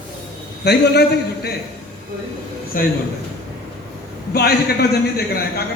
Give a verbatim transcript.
सही बोल रहे थे कि झूठे? सही बोल रहे। तो आइए कटरा जमीन देख रहा है,